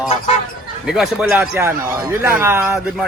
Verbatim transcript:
Oh, negotiable lahat yan. Oh, yun lang. Uh, good morning.